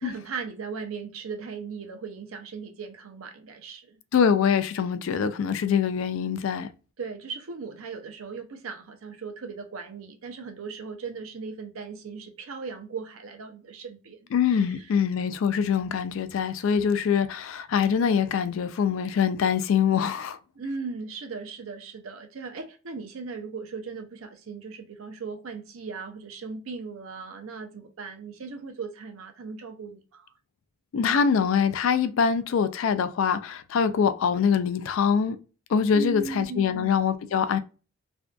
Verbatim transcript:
很怕你在外面吃得太腻了，会影响身体健康吧，应该是。对，我也是这么觉得，可能是这个原因在。对，就是父母他有的时候又不想好像说特别地管你，但是很多时候真的是那份担心是漂洋过海来到你的身边。嗯，嗯，没错，是这种感觉在。所以就是，哎，真的也感觉父母也是很担心我。嗯，是的是的是的。这样诶，那你现在如果说真的不小心，就是比方说换季啊，或者生病了啊，那怎么办？你先生会做菜吗？他能照顾你吗？他能哎，他一般做菜的话，他会给我熬那个梨汤，我觉得这个菜其实也能嗯。让我比较安